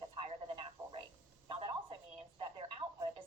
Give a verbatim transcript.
that's higher than the natural rate. Now, that also means that their output is